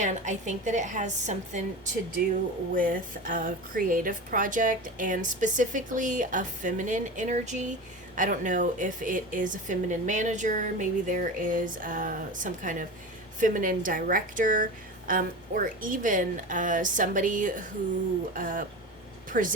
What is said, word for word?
And I think that it has something to do with a creative project and specifically a feminine energy. I don't know if it is a feminine manager, maybe there is uh, some kind of feminine director, um, or even uh, somebody who uh, presents